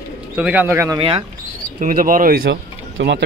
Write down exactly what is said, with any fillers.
তুমি কাঁদো কেন মিয়া? তুমি তো বড় হইছো, তোমার